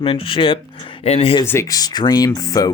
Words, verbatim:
in his extreme focus.